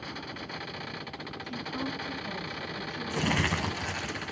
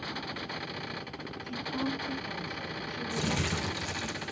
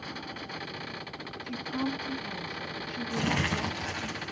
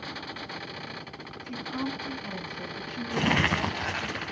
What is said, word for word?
It also has a tributary.